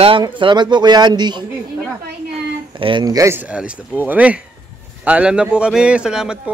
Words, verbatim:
Salamat po Kuya Andy. Ayan guys, alis na po kami. Alam na po kami. Salamat po.